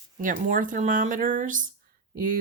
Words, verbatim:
You got more thermometers. You